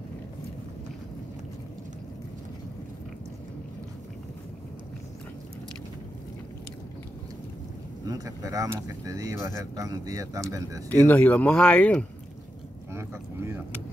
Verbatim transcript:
Nunca esperamos que este día iba a ser tan, un día tan bendecido. Y nos íbamos a ir con esta comida.